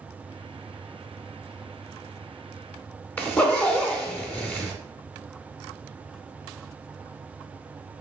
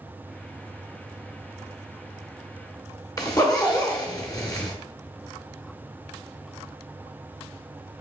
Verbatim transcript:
(no speech)